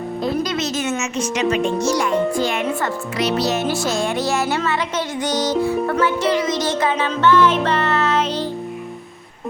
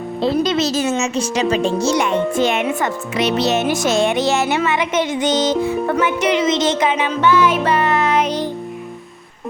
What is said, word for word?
എൻ്റെ വീഡിയോ നിങ്ങൾക്ക് ഇഷ്ടപ്പെട്ടെങ്കിൽ ലൈക്ക് ചെയ്യാനും സബ്സ്ക്രൈബ് ചെയ്യാനും ഷെയർ ചെയ്യാനും മറക്കരുത്. അപ്പോൾ മറ്റൊരു വീഡിയോ കാണാം. Bye bye.